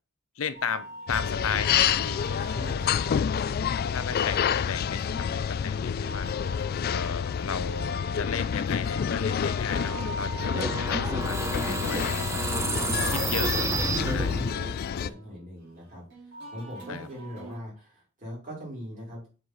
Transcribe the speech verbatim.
เล่นตาม ตามสไตล์ ถ้านักแข่งจะแบ่งเป็นตำแหน่ง ตำแหน่งที่ว่า เอ่อ เราจะเล่นยังไงให้เพื่อนเล่นง่ายๆ เรา เราจะเล่นตามสไตล์คิดเยอะเลย หน่อยหนึ่งนะครับ ของผม ก็จะเป็นแบบว่า จะ ก็จะมีนะครับ